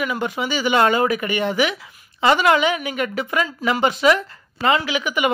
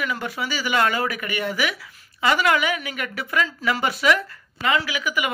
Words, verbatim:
Numbers வந்து இதில் allowed கிடையாது. அதனால் நீங்கள் டிஃப்ரெண்ட் நம்பர்ஸை நான்கு இலக்கத்தில்